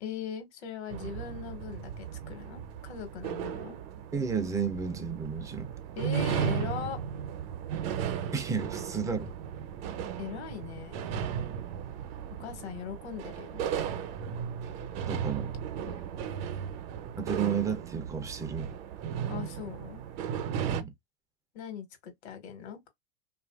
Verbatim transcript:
えー、それは自分の分だけ作るの？家族の分も？いや、全部全部もちろん。えー、えらっ。いや、普通だろ。えらいね。お母さん喜んでるよ。だから当たり前だっていう顔してる。あ、そう。何作ってあげんの？